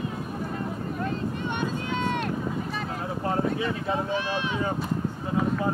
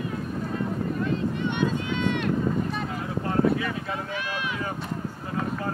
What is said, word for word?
Another part of the game, you got to learn how to